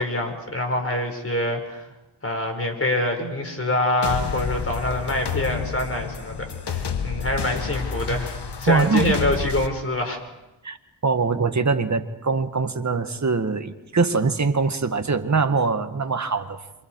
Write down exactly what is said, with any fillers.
这个样子，然后还有一些呃免费的零食啊，或者说早上的麦片、酸奶什么的，嗯，还是蛮幸福的。虽然今天没有去公司吧。哦，我我觉得你的公公司真的是一个神仙公司吧，就有那么那么好的